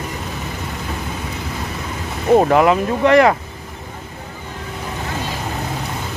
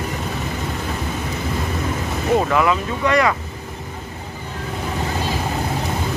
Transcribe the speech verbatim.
Oh, dalam juga ya.